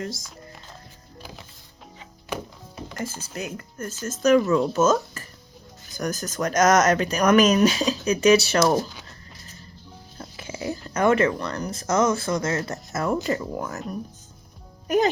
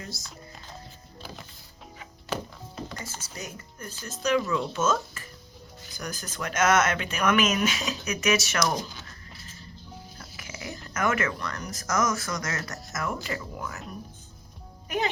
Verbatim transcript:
This is big. This is the rule book. So this is what uh, everything, I mean, it did show. Okay, outer ones. Oh, so they're the outer ones.